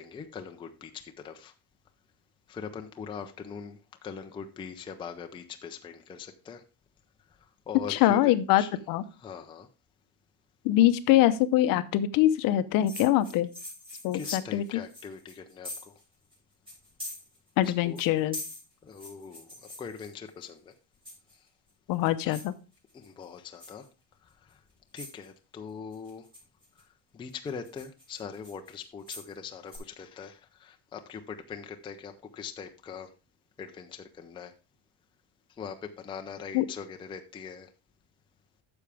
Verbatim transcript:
कलंगुट बीच की तरफ। फिर अपन पूरा आफ्टरनून कलंगुट बीच या बागा बीच पे स्पेंड कर सकते हैं। और अच्छा, फिर एक बात बताओ, हाँ हाँ। बीच पे ऐसे कोई एक्टिविटीज रहते हैं क्या वहाँ पे? स्पोर्ट्स किस टाइप का एक्टिविटी, एक्टिविटी करना है आपको? स्पोर्ट? एडवेंचरस। ओह, आपको एडवेंचर पसंद है? बहुत ज्यादा। बहुत ज़्यादा। ठीक है, तो बीच पे रहते हैं, सारे वाटर स्पोर्ट्स वगैरह सारा कुछ रहता है। आपके ऊपर डिपेंड करता है कि आपको किस टाइप का एडवेंचर करना है। वहाँ पे बनाना राइड्स वगैरह रहती है।